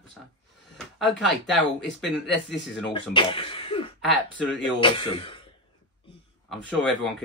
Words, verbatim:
So, okay, Daryl, it's been this. This is an awesome box. Absolutely awesome. I'm sure everyone can.